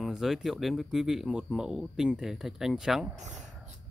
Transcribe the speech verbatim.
Giới thiệu đến với quý vị một mẫu tinh thể thạch anh trắng